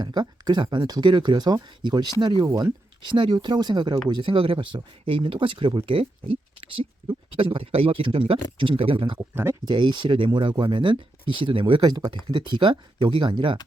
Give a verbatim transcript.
그러니까 그래서 아빠는 두 개를 그려서 이걸 시나리오 일, 시나리오 이라고 생각을 하고 이제 생각을 해봤어. A, B는 똑같이 그려볼게. A, C, 그리고 B까지는 똑같아. 그러니까 A와 B의 중점이니까 중심값이 여기랑 같고, 그 다음에 이제 A, C를 네모라고 하면은 B, C도 네모, 여기까지는 똑같아. 근데 D가 여기가 아니라